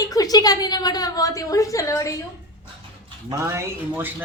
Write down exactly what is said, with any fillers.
खुशी का दिन है बट मैं बहुत इमोशनल हो रही हूँ। My emotional